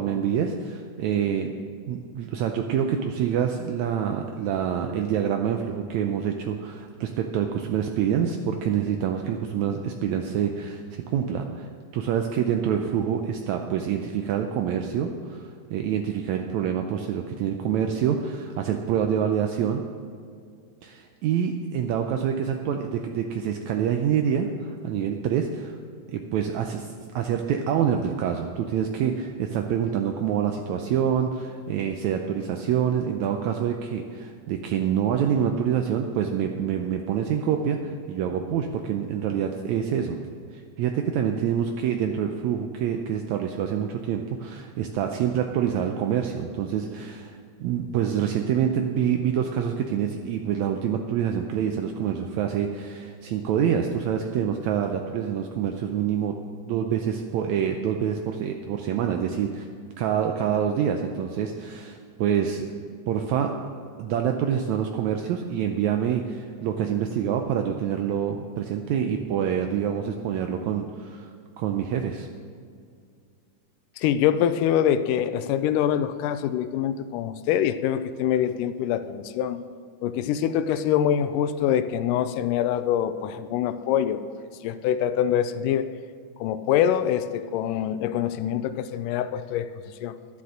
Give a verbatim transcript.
me envíes, eh, o sea, yo quiero que tú sigas la, la, el diagrama de flujo que hemos hecho respecto al Customer Experience, porque necesitamos que el Customer Experience se, se cumpla. Tú sabes que dentro del flujo está, pues, identificar el comercio, eh, identificar el problema posterior que tiene el comercio, hacer pruebas de validación, y en dado caso de que se, actual, de, de que se escale la ingeniería a nivel tres, eh, pues haces, hacerte owner del caso. Tú tienes que estar preguntando cómo va la situación, eh, si hay actualizaciones. En dado caso de que, de que no haya ninguna actualización, pues me, me, me pones en copia y yo hago push, porque en, en realidad es eso. Fíjate que también tenemos que, dentro del flujo que, que se estableció hace mucho tiempo, está siempre actualizado el comercio. Entonces, pues recientemente vi, vi los casos que tienes, y pues la última actualización que le hice a los comercios fue hace cinco días. Tú sabes que tenemos que dar la actualización a los comercios mínimo dos veces por, eh, dos veces por, por semana, es decir, cada, cada dos días. Entonces, pues porfa, dale actualización a los comercios y envíame lo que has investigado para yo tenerlo presente y poder, digamos, exponerlo con, con mis jefes. Sí, yo prefiero de que estar viendo ahora los casos directamente con usted, y espero que usted me dé tiempo y la atención, porque sí siento que ha sido muy injusto de que no se me ha dado, pues, algún apoyo. Pues yo estoy tratando de salir como puedo, este, con el conocimiento que se me ha puesto a disposición.